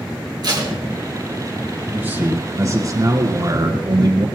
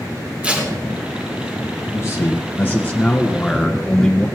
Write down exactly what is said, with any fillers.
Let's see, as it's now wired, only one